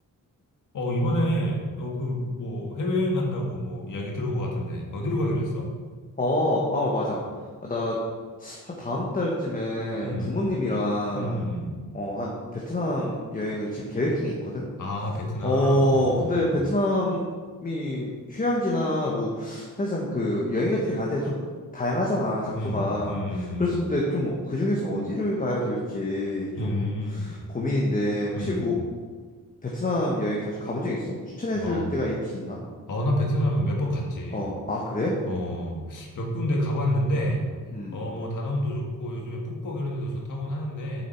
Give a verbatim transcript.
어, 이번에 너 그 뭐 해외여행 간다고 뭐 이야기 들은 것 같은데 어디로 가기로 했어? 어, 아, 맞아. 나, 한 다음 달쯤에 음, 음, 부모님이랑, 음. 어, 한 베트남 여행을 지금 계획 중에 있거든? 아, 베트남. 어, 근데 베트남이 휴양지나 뭐, 사실상 그 여행지들이 가는데 좀 다양하잖아, 음, 장소가. 그래서 음, 근데 좀 그 중에서 어디를 가야 될지 좀 음, 고민인데, 혹시 뭐, 음. 베트남 여행 자주 가본 적 있어? 추천해 줄 어, 데가 혹시 있나? 어, 나 베트남은 몇 번 갔지. 어, 아, 그래? 어, 몇 군데 가봤는데, 음. 어, 뭐 다낭도 좋고 요즘에 푸꾸옥 이런 데도 좋다고는 하는데,